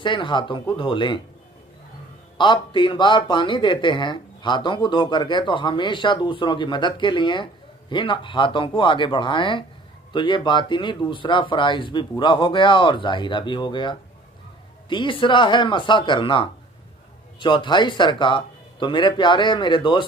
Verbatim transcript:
से इन हाथों को धो लें। अब तीन बार पानी देते हैं हाथों को धो करके, तो हमेशा दूसरों की मदद के लिए इन हाथों को आगे बढ़ाएं। तो ये बातिनी दूसरा फराइज भी पूरा हो गया और जाहिरा भी हो गया। तीसरा है मसा करना, चौथाई सर का। तो मेरे प्यारे मेरे दोस्त